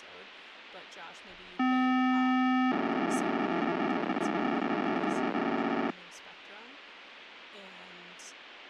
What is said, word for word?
episode. But Josh, maybe you could um, say what spectrum and